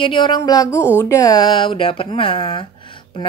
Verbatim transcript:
Jadi orang belagu udah, udah pernah.